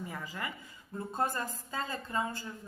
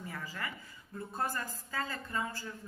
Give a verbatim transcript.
nadmiarze, glukoza stale krąży w